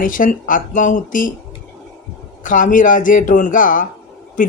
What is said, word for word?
machine ఆత్మాహుతి ఖామిరాజే డ్రోన్గా